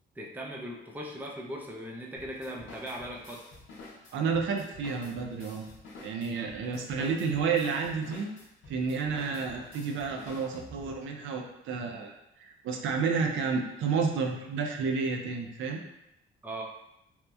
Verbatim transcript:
تهتم بال... تخش بقى في البورصه بما ان انت كده كده متابعها بقالك فتره؟ انا دخلت فيها من بدري اه يعني استغليت الهوايه اللي عندي دي في اني انا ابتدي بقى خلاص اتطور منها وت... واستعملها كم- كمصدر دخل ليا تاني، فاهم؟ اه